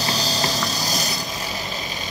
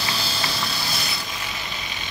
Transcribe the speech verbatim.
(no speech)